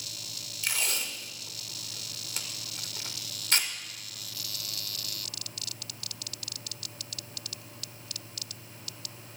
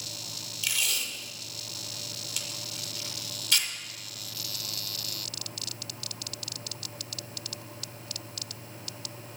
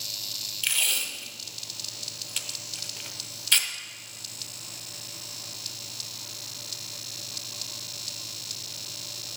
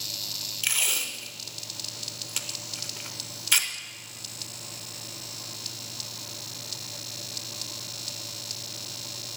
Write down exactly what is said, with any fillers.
(no speech)